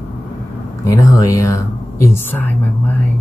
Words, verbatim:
Nghe nó hơi uh, inside my mind.